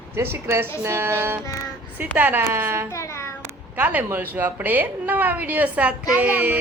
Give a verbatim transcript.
જય શ્રી કૃષ્ણ, સીતારામ. કાલે મળશું આપણે નવા વિડીયો સાથે.